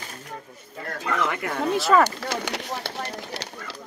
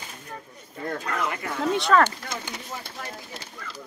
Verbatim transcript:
Here. Oh, I got it. Let me try.